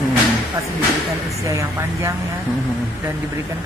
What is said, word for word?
hmm. masih diberikan usia yang panjang ya, hmm. dan diberikan